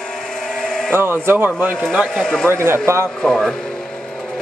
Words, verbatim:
Oh, and Zohar Money cannot capture breaking that five car.